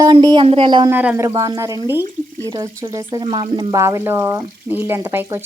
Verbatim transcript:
అండి అందరూ ఎలా ఉన్నారు? అందరూ బాగున్నారండి. ఈరోజు చూడేసరి మా బావిలో నీళ్ళు ఎంత పైకి వచ్చి